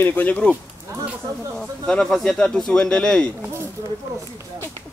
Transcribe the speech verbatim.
Ni kwenye group. Sana nafasi ya tatu si uendelee.